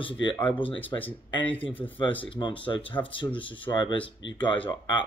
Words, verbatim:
With you, I wasn't expecting anything for the first six months, so to have two hundred subscribers, you guys are